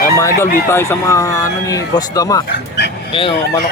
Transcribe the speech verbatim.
Kaya mga idol, dito tayo sa mga ano ni Boss Dama. Ayan o, manok